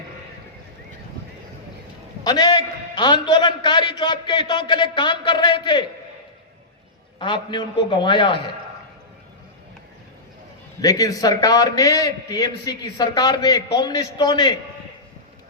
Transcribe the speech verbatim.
अनेक आंदोलनकारी जो आपके हितों के लिए काम कर रहे थे, आपने उनको गंवाया है। लेकिन सरकार ने, टीएमसी की सरकार ने, कम्युनिस्टों ने